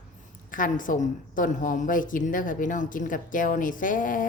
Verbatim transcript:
ขั้นสมต้นหอมไว้กินเด้อค่ะพี่น้องกินกับแจ่วนี่แซ่